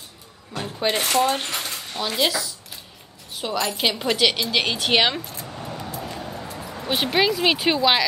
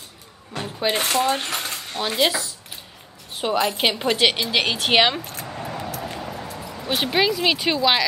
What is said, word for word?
my credit card on this so I can put it in the A T M. Which brings me to why